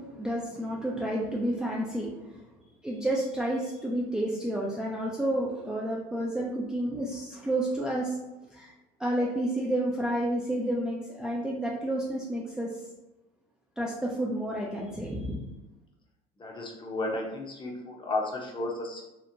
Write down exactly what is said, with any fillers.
does not to try to be fancy. It just tries to be tasty also, and also uh, the person cooking is close to us. Uh, like we see them fry, we see them mix. I think that closeness makes us trust the food more, I can say. That is true, and I think street food also shows us